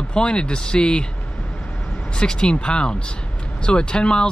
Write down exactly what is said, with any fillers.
Disappointed to see sixteen pounds. So at ten miles